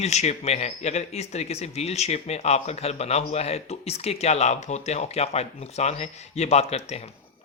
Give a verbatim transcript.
Wheel shape में है, अगर इस तरीके से व्हील शेप में आपका घर बना हुआ है तो इसके क्या लाभ होते हैं और क्या नुकसान है, ये बात करते हैं।